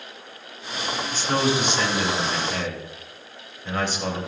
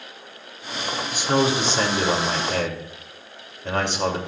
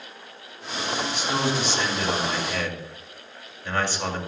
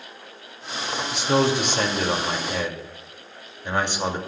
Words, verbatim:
Snows descended on my head, and I saw the